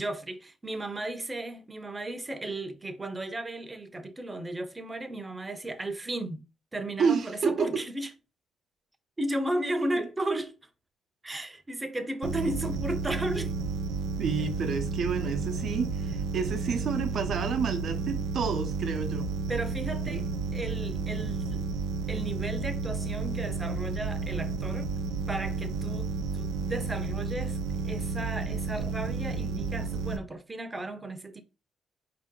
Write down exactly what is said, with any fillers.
Joffrey. Mi mamá dice, mi mamá dice el, que cuando ella ve el, el capítulo donde Joffrey muere, mi mamá decía, al fin terminaron con esa porquería. Y yo, mami, es un actor. Dice, qué tipo tan insoportable. Sí, pero es que bueno, ese sí, ese sí sobrepasaba la maldad de todos, creo yo. Pero fíjate el, el, el nivel de actuación que desarrolla el actor para que tú, tú desarrolles esa, esa rabia y digas, bueno, por fin acabaron con ese tipo.